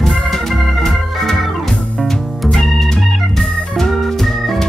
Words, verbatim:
(no speech)